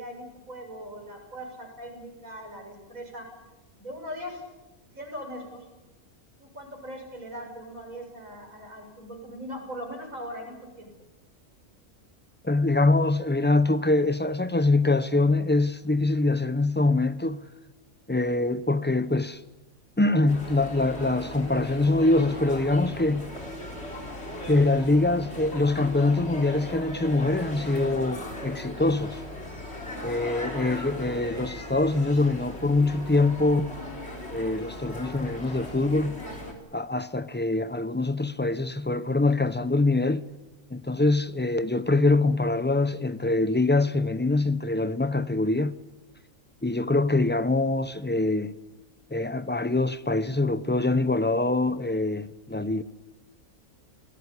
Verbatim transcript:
hay un juego, la fuerza técnica, la destreza, de uno a diez, siendo honestos, ¿tú cuánto crees que le das de uno a diez al fútbol femenino, por lo menos ahora, en estos tiempos? Pues, digamos, mira tú que esa, esa clasificación es difícil de hacer en este momento, eh, porque pues la- la- las comparaciones son odiosas, pero digamos que, que las ligas, eh, los campeonatos mundiales que han hecho de mujeres han sido exitosos. Eh, el- eh, los Estados Unidos dominó por mucho tiempo eh, los torneos femeninos de fútbol a- hasta que algunos otros países se fueron, fueron alcanzando el nivel. Entonces, eh, yo prefiero compararlas entre ligas femeninas, entre la misma categoría. Y yo creo que, digamos, eh, eh, varios países europeos ya han igualado eh, la liga.